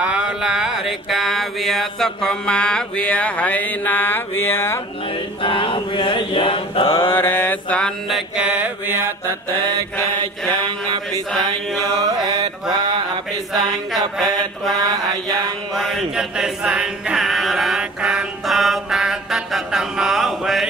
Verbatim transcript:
la ri ca vía sắc ma vía hay na vía re san ke vía tate ke chang pisanyo etwa pisangka petwa ayang vai chate sangkara kanto ta ta ta ta mo ve